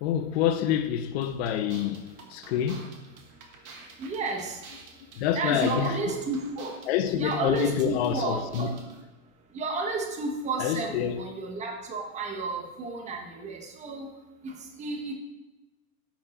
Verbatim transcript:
Oh, poor sleep is caused by screen. Yes, That's why yes, I you're get always two four. I used to You're get only always two two hours of sleep. four. You're always two four I used to seven get on your laptop and your phone and the rest. So it's it,